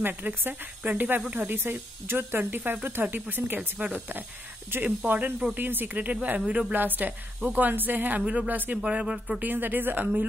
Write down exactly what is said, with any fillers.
Matrix है twenty five to thirty से जो twenty five to thirty percent calcified होता है। जो important protein secreted by ameloblast है वो कौन से हैं? अमीलोब्लास्ट के इंपॉर्टेंट प्रोटीन दैट इज अमीलो